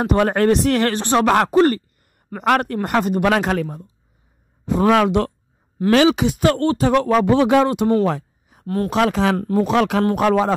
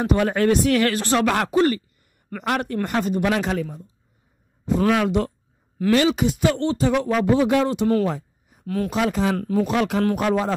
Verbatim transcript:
أنت ولا عيبسيه إسكو صباح كل معارض محافظ بنان كلمة رونالدو ملك استو تجو وابو قارو تموي مقال كان مقال كان مقال